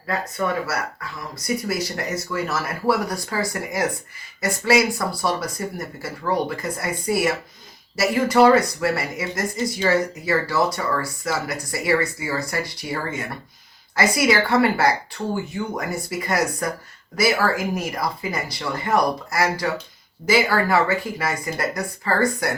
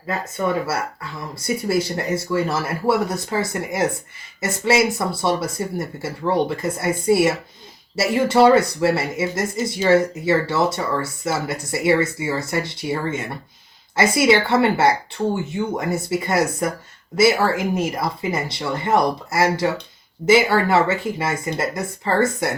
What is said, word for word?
that sort of a um, situation that is going on, and whoever this person is is playing some sort of a significant role, because I see that you Taurus women, if this is your your daughter or son that is an Aries, Leo, or Sagittarian, I see they're coming back to you, and it's because uh, they are in need of financial help, and uh, they are now recognizing that this person